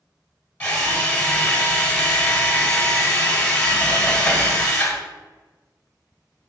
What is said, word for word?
(no speech)